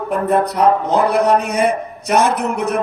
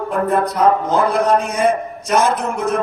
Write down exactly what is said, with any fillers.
पंजाब छाप मोहर लगानी है। चार जून को जब